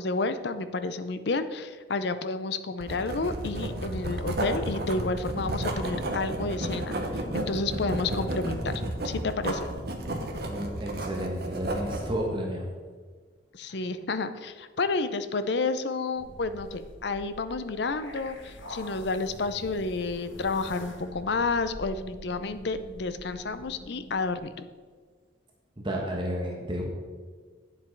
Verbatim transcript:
de vuelta, me parece muy bien. Allá podemos comer algo y en el hotel, y de igual forma vamos a tener algo de cena, entonces podemos complementar, ¿sí te parece? Excelente, todo planeado. Sí, bueno, y después de eso, pues no sé, ahí vamos mirando si nos da el espacio de trabajar un poco más o definitivamente descansamos y a dormir. Dale, Teo.